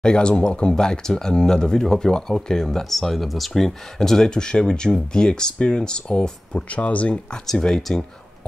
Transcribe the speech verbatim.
Hey guys, and welcome back to another video. Hope you are okay on that side of the screen, and today to share with you the experience of purchasing, activating